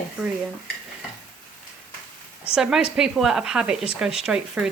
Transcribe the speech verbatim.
Brilliant. So most people out of habit just go straight through